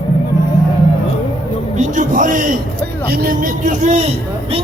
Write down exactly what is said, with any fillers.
민주파리, 인민민주주의,